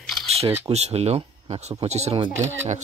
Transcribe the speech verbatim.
একশো একুশ হলো একশো পঁচিশের মধ্যে